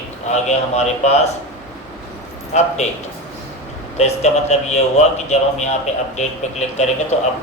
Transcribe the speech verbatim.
आ गया हमारे पास अपडेट। तो इसका मतलब ये हुआ कि जब हम यहाँ पे अपडेट पे क्लिक करेंगे तो अब